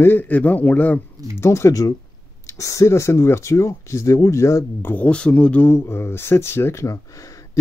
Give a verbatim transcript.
Et, et ben, on l'a d'entrée de jeu. C'est la scène d'ouverture qui se déroule il y a grosso modo euh, sept siècles.